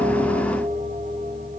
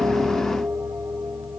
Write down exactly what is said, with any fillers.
(no speech)